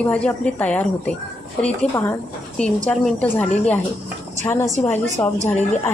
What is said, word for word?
भाजी आपली तयार होते. तर इथे पहा तीन चार मिनटं झालेली आहे. छान अशी भाजी सॉफ्ट झालेली आहे.